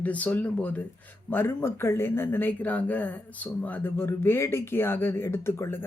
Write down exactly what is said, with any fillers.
என்று சொல்லும்போது மருமக்கள் என்ன நினைக்கிறாங்க, சும்மா அது ஒரு வேடிக்கையாக எடுத்துக்கொள்ளுகிறாங்க.